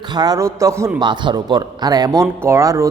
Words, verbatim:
খাড়া রোদ তখন মাথার উপর, আর এমন কড়া রোদ